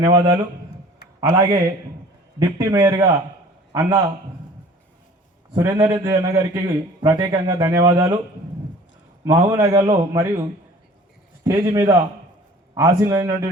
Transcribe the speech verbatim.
ధన్యవాదాలు. అలాగే డిప్యూటీ మేయర్గా అన్న సురేందర్ రెడ్డి అన్న గారికి ప్రత్యేకంగా ధన్యవాదాలు. మహబూబ్ నగర్లో మరియు స్టేజ్ మీద ఆశీనులైనటువంటి